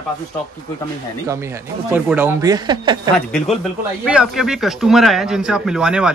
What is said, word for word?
पास में स्टॉक की कोई कमी है नहीं कमी है नहीं ऊपर गोडाउन भी है। हाँ जी बिल्कुल बिल्कुल आइए। आपके अभी कस्टमर आए हैं जिनसे आप मिलवाने वाले